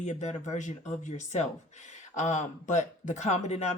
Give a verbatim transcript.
be a better version of yourself. Um, but the common denominator